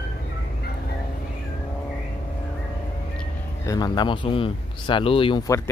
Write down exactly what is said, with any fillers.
Les mandamos un saludo y un fuerte